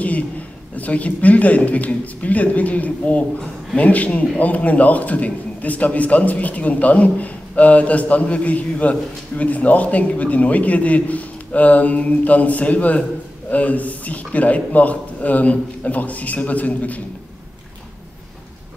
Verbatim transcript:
solche Bilder entwickelt, Bilder entwickelt, wo Menschen anfangen nachzudenken. Das, glaube ich, ist ganz wichtig. Und dann, äh, dass dann wirklich über, über das Nachdenken, über die Neugierde ähm, dann selber äh, sich bereit macht, ähm, einfach sich selber zu entwickeln.